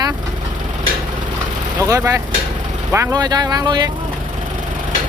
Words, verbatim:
ยกขึ้นไปวางลงไอ้จ้อยวางลงอีก